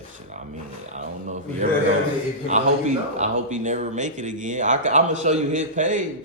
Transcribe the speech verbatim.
shit. I mean, I don't know if he ever. Gonna, I hope he. I hope he never make it again. I, I'm gonna show you his page.